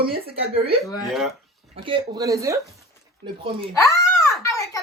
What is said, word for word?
Le premier, c'est Cadbury? Ouais. Yeah. Ok, ouvrez les yeux. Le premier. Ah!